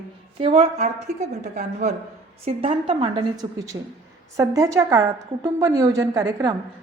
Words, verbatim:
केवळ आर्थिक घटकांवर सिद्धांत मांडणे चुकीचे. सध्याच्या काळात कुटुंब नियोजन कार्यक्रम